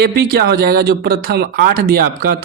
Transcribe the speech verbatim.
AP क्या हो जाएगा, जो प्रथम आठ दिया आपका